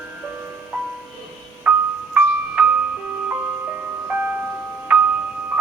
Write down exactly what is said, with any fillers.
(no speech)